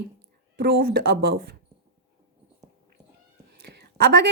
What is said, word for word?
proved above. अब अगर